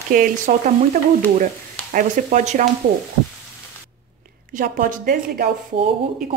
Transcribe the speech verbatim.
porque ele solta muita gordura. Aí você pode tirar um pouco. Já pode desligar o fogo e